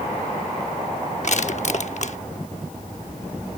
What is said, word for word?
(no speech)